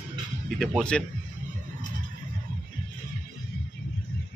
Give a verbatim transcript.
तिथे पोचेल.